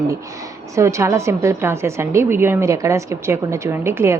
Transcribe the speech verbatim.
So చాలా simple process అండి. వీడియోని మీరు ఎక్కడా స్కిప్ చేయకుండా చూడండి, క్లియర్